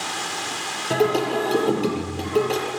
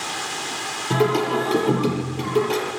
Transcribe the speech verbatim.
(no speech)